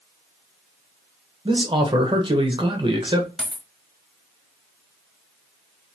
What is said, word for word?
This offer Hercules gladly accepted.